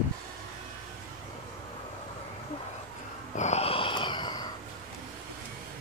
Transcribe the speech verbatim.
(no speech)